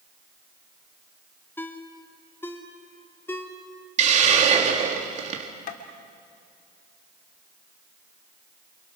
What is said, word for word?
(no speech)